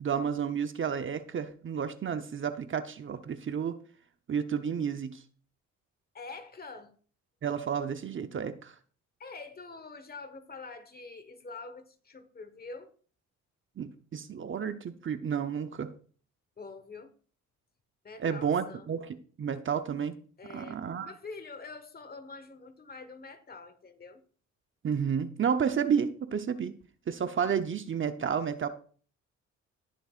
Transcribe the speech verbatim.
do Amazon Music, Alexa. Não gosto não desses aplicativos. Eu prefiro o YouTube Music. Eka? Ela falava desse jeito, Eka. É, tu já ouviu falar de Slaughter to Preview? Slaughter to Preview? Não, nunca. Ouviu? É bom, é Metalzão. bom que- metal também? É. Meu Ah, filho, eu sou, eu manjo muito mais do metal, entendeu? uhum. Não, eu percebi, eu percebi. Você só fala disso, de metal, metal.